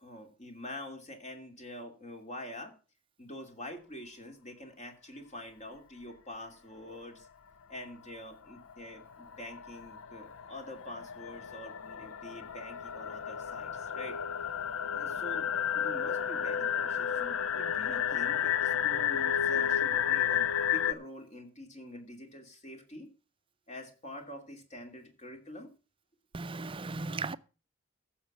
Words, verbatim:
uh, a mouse and uh, uh, via those vibrations they can actually find out your passwords and uh, uh, banking uh, other passwords, or uh, be it banking or other sites, right? Uh, so you must be very cautious. So uh, do you think uh, schools uh, should play a bigger role in teaching digital safety as part of the standard curriculum?